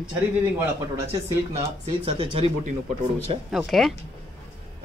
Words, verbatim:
જરી વીવિંગ વાળા પટોળા છે, સિલ્ક ના સિલ્ક સાથે જરી બુટીનું પટોળું છે. ઓકે,